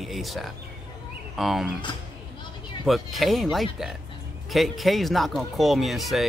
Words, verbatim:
ASAP. Um, but K ain't like that. K K's not gonna call me and say,